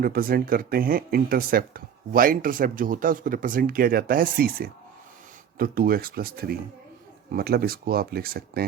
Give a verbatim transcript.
represent करते हैं intercept, y intercept जो होता है उसको रिप्रेजेंट किया जाता है c से, तो टू एक्स प्लस थ्री, मतलब इसको आप लिख सकते हैं